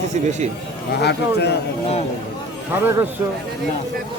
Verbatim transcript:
বেশি হাট হচ্ছে সাড়ে একুশশো